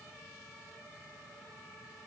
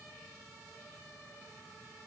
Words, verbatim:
(no speech)